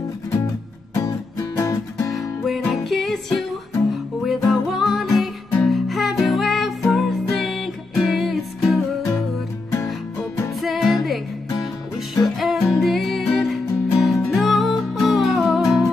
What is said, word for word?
When I kiss you without warning, have you ever think it's good? Or pretending we should end it?